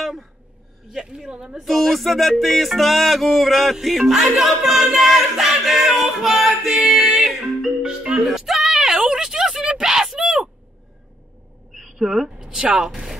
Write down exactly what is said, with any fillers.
Tu sudėti snagų vratim. Anga panertame ухватим. Šta je? Uništio si mi pesmu! Šta? Ćao.